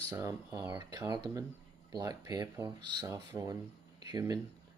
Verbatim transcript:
Some are cardamom, black pepper, saffron, cumin,